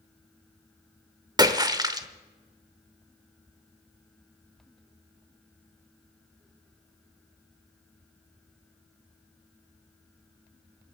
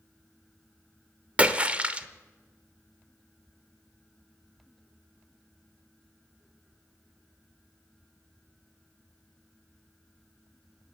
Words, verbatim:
(no speech)